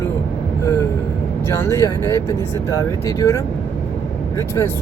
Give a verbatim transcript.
Canlı yayına hepinizi davet ediyorum. Lütfen